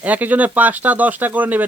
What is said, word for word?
এক একজনের পাঁচটা দশটা করে নেবেন।